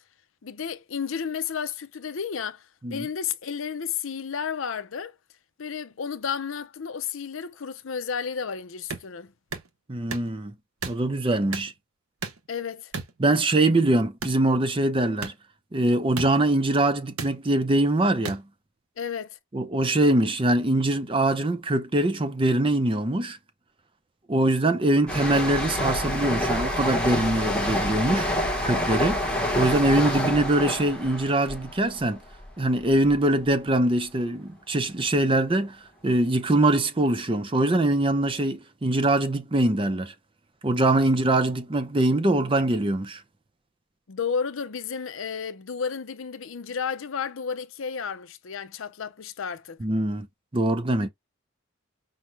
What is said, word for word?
Bir de incirin mesela sütü dedin ya. Hı. Benim de ellerinde sihirler vardı. Böyle onu damlattığında o sihirleri kurutma özelliği de var incir sütünün. Hmm, o da güzelmiş. Evet. Ben şeyi biliyorum. Bizim orada şey derler. E, ocağına incir ağacı dikmek diye bir deyim var ya. Evet. O, o şeymiş. Yani incir ağacının kökleri çok derine iniyormuş. O yüzden evin temellerini sarsabiliyormuş. Yani o kadar derinliğe gidebiliyormuş kökleri. O yüzden evin dibine böyle şey incir ağacı dikersen hani evini böyle depremde işte çeşitli şeylerde e, yıkılma riski oluşuyormuş. O yüzden evin yanına şey incir ağacı dikmeyin derler. Ocağına incir ağacı dikmek deyimi de oradan geliyormuş. Doğrudur. Bizim e, duvarın dibinde bir incir ağacı var. Duvarı ikiye yarmıştı. Yani çatlatmıştı artık. Hmm, doğru demek.